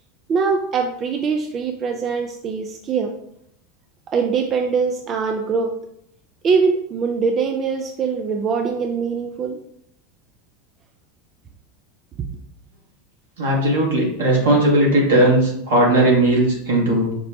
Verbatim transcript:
Now, every dish represents the skill, independence, and growth. Even mundane meals feel rewarding and meaningful. Absolutely. Responsibility turns ordinary meals into